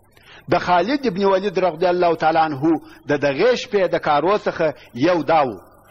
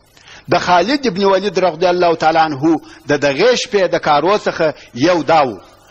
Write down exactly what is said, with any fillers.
د خالد ابن ولید رضی الله تعالی عنه د دغې شپې د کارو څخه یو دا و